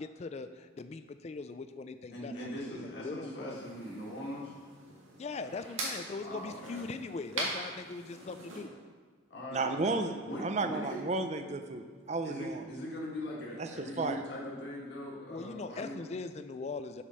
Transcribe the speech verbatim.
get to the, the meat potatoes of which one they think better. And this is a little faster than New Orleans? Yeah, that's what I'm saying. So it's going to be skewed anyway. That's why I think it was just something to do. Right. Now, New Orleans, I'm not going to lie, New Orleans ain't good food. I was in New Orleans. Is it going to be like a That's just fire type of thing, though? Well, you know, Essence is in New Orleans.